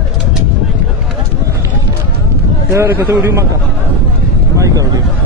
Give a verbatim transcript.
Saya ada kata video makan. Mai kau dia.